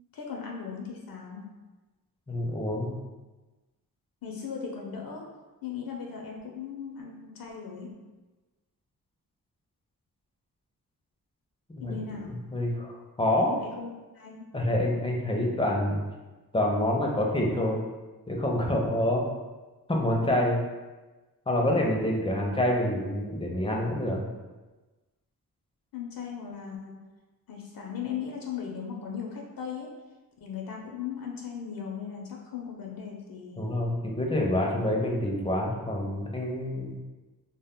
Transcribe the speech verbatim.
Thế còn ăn uống thì sao? Ăn uống. Ngày xưa thì còn đỡ, nhưng ý là bây giờ em cũng ăn chay rồi ấy. Thì như Vậy nào? hơi khó. Lại không ăn chay. Ở đây anh anh thấy toàn toàn món là có thịt thôi, chứ không có không món chay. Hoặc là có thể mình đến cửa hàng chay mình để mình ăn cũng được. Ăn chay hoặc là hải sản, nhưng mà em nghĩ là trong đấy nếu mà có nhiều khách Tây ấy thì người ta cũng ăn chay nhiều nên là chắc không có vấn đề gì. Đúng không, thì cứ thể vào trong đấy mình tìm quán. Còn anh